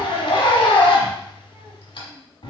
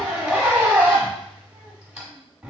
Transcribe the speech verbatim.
(no speech)